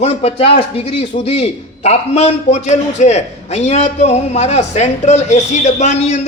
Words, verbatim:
પણ પચાસ ડિગ્રી સુધી તાપમાન પહોંચેલું છે. અહીંયા તો હું મારા સેન્ટ્રલ એસી ડબ્બાની અંદર